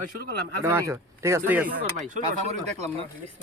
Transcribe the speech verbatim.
শুরু করলাম ঠিক আছে ঠিক আছে কাঁচামরিচ দেখলাম না